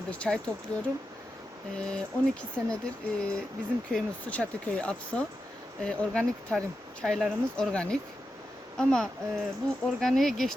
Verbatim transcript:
Çay topluyorum. on iki senedir bizim köyümüz Suçatı Köyü Apso. Organik tarım, çaylarımız organik. Ama bu organiğe geç,